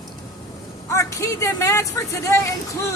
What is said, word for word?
Our key demands for today include